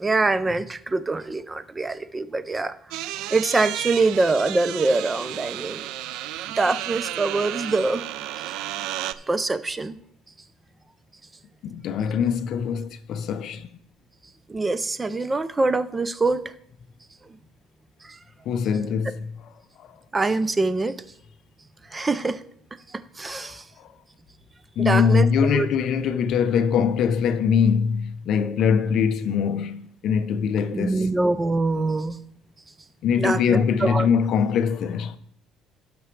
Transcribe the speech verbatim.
Yeah, I meant truth only, not reality. But yeah, it's actually the other way around. I mean, darkness covers the perception. Darkness covers the perception. Yes, have you not heard of this quote? Who said this? I am saying it. You Darkness you need covers. to you need to be the, like complex like me, like blood bleeds more. You need to be like this. No. You need to be a Darkness bit little covers. more complex there.